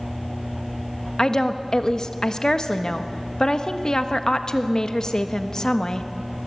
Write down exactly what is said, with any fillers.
I don't, at least, I scarcely know, but I think the author ought to have made her save him some way.